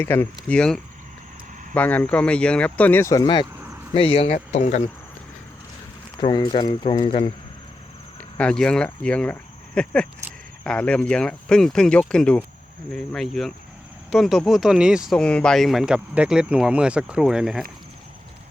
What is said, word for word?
กันเยื้องบางอันก็ไม่เยื้องนะครับต้นนี้ส่วนมากไม่เยื้องครับตรงกันตรงกันตรงกันอ่าเยื้องละเยื้องละ อ่าเริ่มเยื้องละเพิ่งเพิ่งยกขึ้นดูอันนี้ไม่เยื้องต้นตัวผู้ต้นนี้ทรงใบเหมือนกับเด็กเล็ดหนัวเมื่อสักครู่เลยนะฮะ